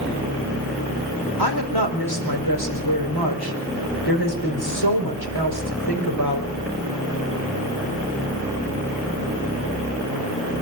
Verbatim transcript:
I have not missed my dresses very much. There has been so much else to think about.